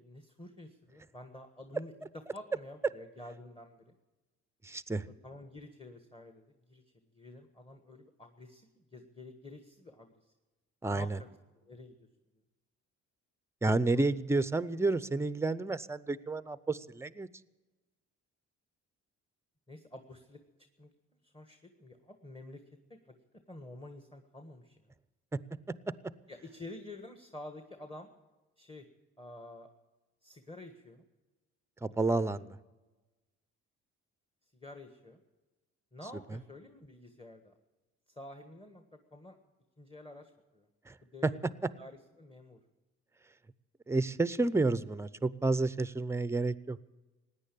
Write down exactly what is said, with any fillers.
Ne Suriye'si be? Ben daha adımı ilk defa attım ya buraya geldiğimden beri. İşte. Tamam gir içeri vesaire dedi. Gir içeri. Girelim. Adam öyle bir agresif, gere gereksiz bir agresif. Ne Aynen. yapmak istiyorsun? Nereye gidiyorsun diyor. Ya nereye gidiyorsam gidiyorum. Seni ilgilendirmez. Sen dökümanı apostille geç. Neyse apostille çıktım. Sonra şey dedim ya abi memlekette hakikaten normal insan kalmamış ya. Ya içeri girdim sağdaki adam şey aa, sigara içiyor. Kapalı alanda. Sigara içiyor. Ne yapıyor Süper. söyleyeyim mi bilgisayarda? Sahibinden nokta com'dan ikinci el araç bakıyor. Bu devletin dairesinde memur. E şaşırmıyoruz buna. Çok fazla şaşırmaya gerek yok.